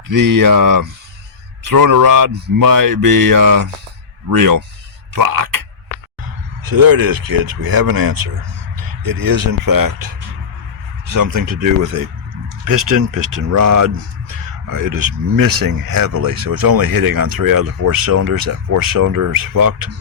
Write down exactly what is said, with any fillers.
the uh, throwing a rod might be uh, real. Fuck. So there it is, kids. We have an answer. It is, in fact, something to do with a piston, piston rod. Uh, it is missing heavily, so it's only hitting on three out of the four cylinders. That four cylinder is fucked.